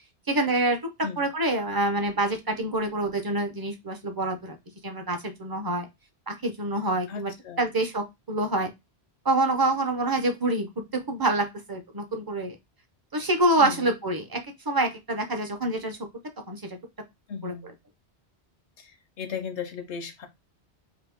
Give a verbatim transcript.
সেখান থেকে টুকটাক হুম। করে, করে আ মানে বাজেট কাটিং করে, করে ওদের জন্য জিনিসগুলো আসলে বরাদ্দ রাখি। সেটি আমার গাছের জন্য হয়, পাখির জন্য হয় কিংবা আচ্ছা। টুকটাক যে শখগুলো হয়। কখনো, কখনো মনে হয় যে ঘুরি, ঘুরতে খুব ভাল লাগতেছে নতুন করে। তো সেগুলোও হুম। আসলে করি। একেক সময় একেকটা দেখা যায় যখন যেটা ঝোঁক ওঠে তখন সেটা টুকটাক হু, করে, হু। করে ফেলি। এটা কিন্তু আসলে বেশ ভা